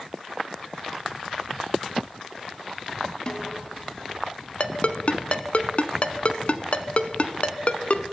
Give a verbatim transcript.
(no speech)